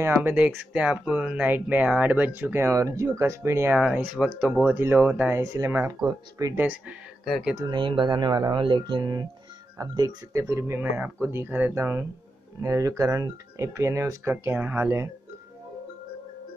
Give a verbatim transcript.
यहाँ पे देख सकते हैं आपको नाइट में आठ बज चुके हैं और जियो का स्पीड यहाँ इस वक्त तो बहुत ही लो होता है, इसलिए मैं आपको स्पीड टेस्ट करके तो नहीं बताने वाला हूँ, लेकिन आप देख सकते हैं फिर भी मैं आपको दिखा देता हूँ मेरा जो करंट ए पी एन है उसका क्या हाल है।